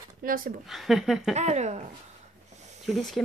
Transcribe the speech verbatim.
Non, c'est bon. Alors. Tu lis ce qui est